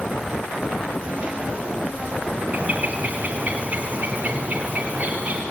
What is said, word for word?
(no speech)